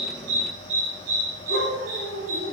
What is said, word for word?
(no speech)